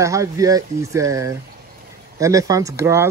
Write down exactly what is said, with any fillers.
I have here is uh, elephant grass.